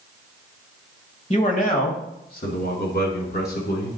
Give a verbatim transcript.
"You are now," said the Woggle Bug, impressively,